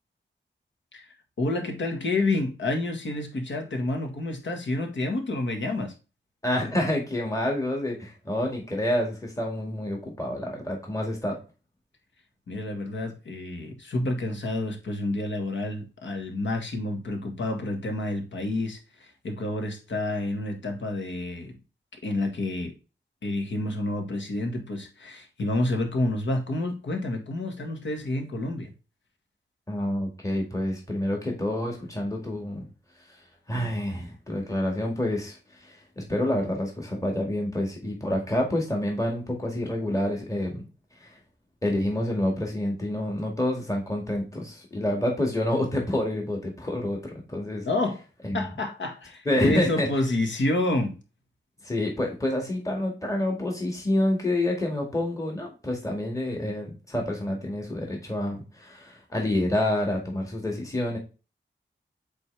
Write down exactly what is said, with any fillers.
Hola, ¿qué tal, Kevin? Años sin escucharte, hermano. ¿Cómo estás? Si yo no te llamo, tú no me llamas. Ah, ¿qué más, José? No, ni creas, es que estaba muy, muy ocupado, la verdad. ¿Cómo has estado? Mira, la verdad, eh, súper cansado después de un día laboral, al máximo preocupado por el tema del país. Ecuador está en una etapa de, en la que elegimos a un nuevo presidente, pues, y vamos a ver cómo nos va. ¿Cómo, cuéntame, ¿cómo están ustedes ahí en Colombia? Ah, ok, pues primero que todo, escuchando tu, ay, tu declaración, pues espero la verdad las cosas vayan bien, pues, y por acá pues también van un poco así regulares. Eh, elegimos el nuevo presidente y no, no todos están contentos. Y la verdad pues yo no voté por él, voté por otro. Entonces, No, eh, eres oposición. sí, pues, pues así para no entrar en oposición que diga que me opongo, no, pues también eh, eh, esa persona tiene su derecho a, a liderar, a tomar sus decisiones.